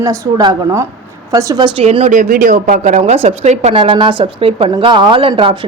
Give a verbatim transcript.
என்ன சூடாகணும். First first என்னுடைய வீடியோவை பார்க்குறவங்க சப்ஸ்கிரைப் பண்ணலைன்னா சப்ஸ்கிரைப் பண்ணுங்கள். ஆல் என்ற ஆப்ஷன்